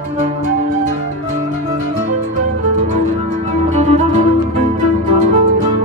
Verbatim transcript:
(no speech)